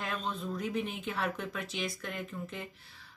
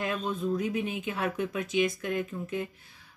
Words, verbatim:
है वो ज़रूरी भी नहीं कि हर कोई परचेज़ करे, क्योंकि